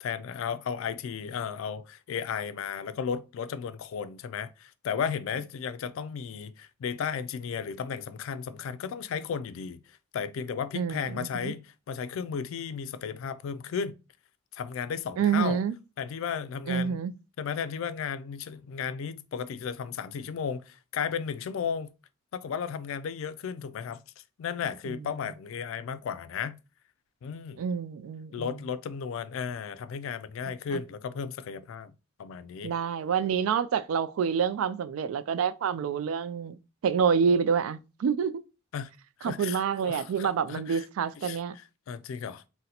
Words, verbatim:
แทนเอาเอาไอทีเอ่อเอา เอ ไอ มาแล้วก็ลดลดจำนวนคนใช่ไหมแต่ว่าเห็นไหมยังจะต้องมี Data Engineer หรือตำแหน่งสำคัญสำคัญก็ต้องใช้คนอยู่ดีแต่เพียงแต่ว่าพลิกแพลงมาใช้มาใช้เครื่องมือที่มีศักยภาพเพิ่มขึ้นทำงานได้สองเท่าแทนที่ว่าทำงานใช่ไหมแทนที่ว่างานงานนี้ปกติจะทำสามสี่ชั่วโมงกลายเป็นหนึ่งชั่วโมงเท่ากับว่าเราทำงานได้เยอะขึ้นถูกไหมครับนั่นแหละคือเป้าหมายของ เอ ไอ มากกว่านะอืมลดลดจำนวนอ่าทำให้งานมันง่ายขึ้นแล้วก็เพิ่มศักยภาพประมาณนี้ได้วันนี้นอกจากเราคุยเรื่องความสำเร็จแล้วก็ได้ความรู้เรื่องเทคโนโลยีไปด้วยอ่ะขอบคุณมากเลยอ่ะที่มาแบบมันดิสคัสกันเนี้ยจริงเหรอ